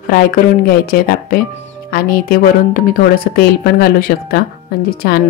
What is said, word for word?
fry करून घ्यायचे आहेत आप्पे आणि इथे वरून तुम्ही थोडंसं तेल पण घालू शकता म्हणजे छान